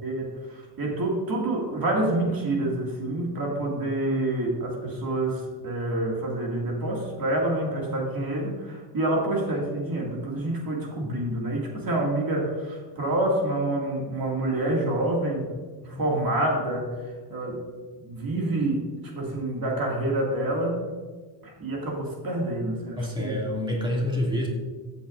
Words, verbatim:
É, é tu- tudo, várias mentiras assim para poder as pessoas é, fazerem depósitos para ela, não emprestar dinheiro e ela postar esse dinheiro. Depois a gente foi descobrindo, né? E tipo assim, uma amiga próxima, uma, uma mulher jovem, formada, ela vive tipo assim da carreira dela e acabou se perdendo, assim, acho Assim, que é um mecanismo de vício.